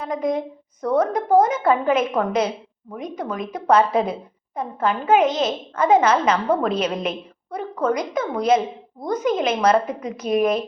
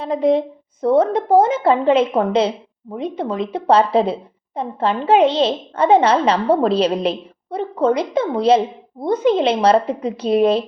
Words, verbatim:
தனது சோர்ந்து போன கண்களை கொண்டு முழித்து முழித்து பார்த்தது. தன் கண்களையே அதனால் நம்ப முடியவில்லை. ஒரு கொழுத்த முயல் ஊசி இலை மரத்துக்கு கீழே